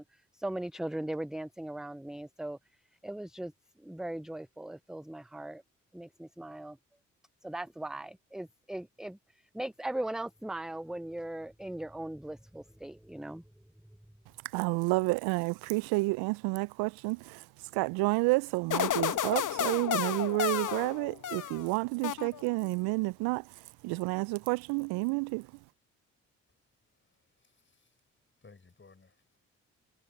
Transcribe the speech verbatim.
so many children, they were dancing around me. So it was just very joyful. It fills my heart. It makes me smile. So that's why it's, it, it makes everyone else smile when you're in your own blissful state, you know? I love it, and I appreciate you answering that question. Scott joined us, so mic is up. So whenever you're ready to grab it, if you want to do check-in, amen. If not, you just want to answer the question, amen too. Thank you, partner.